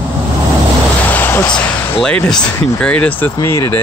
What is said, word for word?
What's latest and greatest with me today?